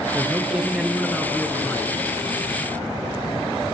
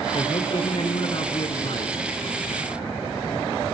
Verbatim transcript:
Qualquer coisa me anima a dar o primeiro slide.